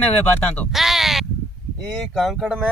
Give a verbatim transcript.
में हुए बात तो ए कांकड़ में